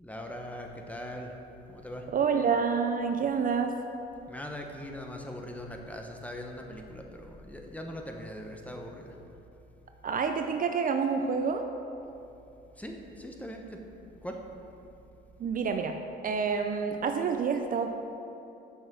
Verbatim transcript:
Laura, ¿qué tal? ¿Cómo te va? Hola, ¿en qué andas? Nada, aquí nada más aburrido en la casa. Estaba viendo una película, pero ya, ya no la terminé de ver, estaba aburrida. Ay, ¿te tinca que hagamos un juego? Sí, sí, está bien. ¿Qué- ¿Cuál? Mira, mira. em, hace unos días estaba